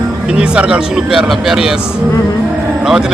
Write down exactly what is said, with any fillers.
ki ñuy sargal sunu père la père Yes rawatina